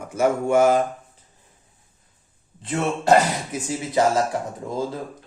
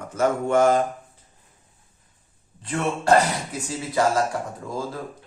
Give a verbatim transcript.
मतलब हुआ जो किसी भी चालक का प्रतिरोध